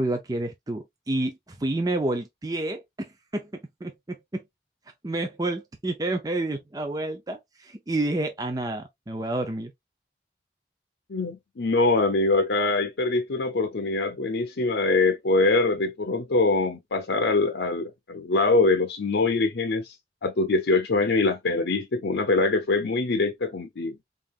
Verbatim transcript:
aquí eres tú. Y fui y me volteé. Me volteé, me di la vuelta y dije, a nada, me voy a dormir. No, amigo, acá ahí perdiste una oportunidad buenísima de poder de pronto pasar al, al, al lado de los no vírgenes a tus dieciocho años y las perdiste con una pelada que fue muy directa contigo.